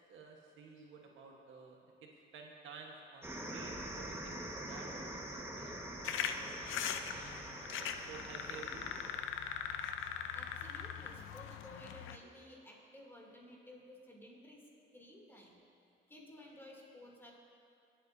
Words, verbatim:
uh, see what about the, the kids spend times on screen. What do you think about that? About the Fortnite gaming? Absolutely. Sports provide a highly active alternative to sedentary screen time. Kids who enjoy sports are